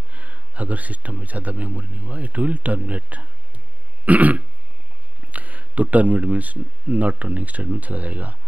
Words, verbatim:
अगर सिस्टम में ज़्यादा मेमोरी नहीं हुआ इट विल टर्मिनेट। तो terminate means not running statement चला जाएगा।